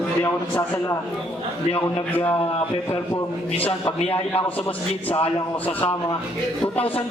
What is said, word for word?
Hindi ako nagsasala, hindi ako nag-perform. Uh, Minsan, pag niyaya ako sa masjid, saka lang ako sasama. two thousand